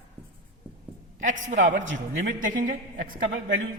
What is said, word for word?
x बराबर zero, limit देखेंगे x का वैल्यू